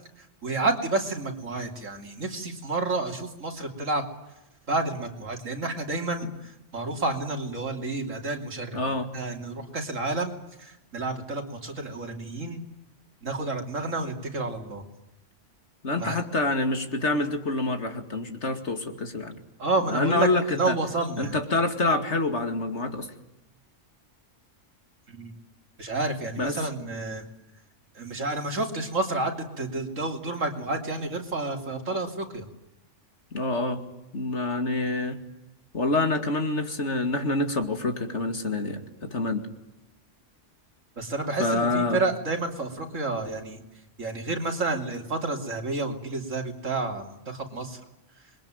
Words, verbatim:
ويعدي بس المجموعات. يعني نفسي في مره اشوف مصر بتلعب بعد المجموعات، لان احنا دايما معروف عننا اللي هو الايه الاداء المشرف. اه آه، نروح كاس العالم نلعب الثلاث ماتشات الاولانيين، ناخد على دماغنا ونتكل على الله. لا انت ما حتى يعني مش بتعمل دي كل مرة، حتى مش بتعرف توصل كأس العالم. اه ما انا انا بقول اقول لك لك لو انت وصلنا انت يعني. بتعرف تلعب حلو بعد المجموعات اصلا. مش عارف يعني بس مثلا آه، مش عارف، ما شفتش مصر عدت د- دو- دور مجموعات يعني غير في في ابطال افريقيا. اه اه يعني والله انا كمان نفسي ان احنا نكسب افريقيا كمان السنة دي، يعني اتمنى. بس انا ف بحس ان في فرق دايما في افريقيا يعني، يعني غير مثلا الفتره الذهبيه والجيل الذهبي بتاع منتخب مصر،